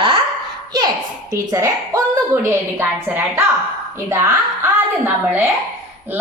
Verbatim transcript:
X. ടീച്ചറെ ഒന്നുകൂടി എഴുതി കാണിച്ചു തരാം കേട്ടോ. ഇതാ ആദ്യം നമ്മള്